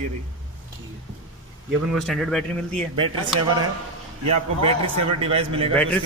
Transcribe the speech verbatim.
ये अपन को standard battery मिलती है, बैटरी सेवर है। ये आपको बैटरी सेवर डिवाइस मिलेगा। बैटरी